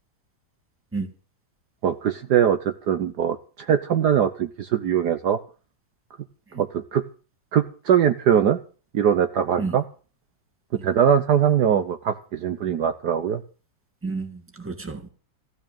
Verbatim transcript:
음, 뭐 그 시대에 어쨌든 뭐 최첨단의 어떤 기술을 이용해서 그 음, 어떤 극, 극적인 표현을 이뤄냈다고 음, 할까? 그 음, 대단한 상상력을 갖고 계신 분인 것 같더라고요. 음, 그렇죠.